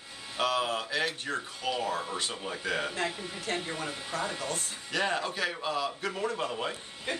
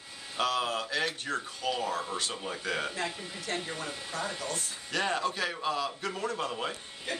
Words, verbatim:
uh, egged your car or something like that. I can pretend you're one of the prodigals. Yeah, okay. Uh, good morning, by the way. Good